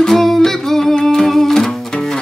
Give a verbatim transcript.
(no speech)